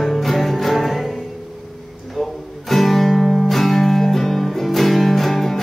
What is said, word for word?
(no speech)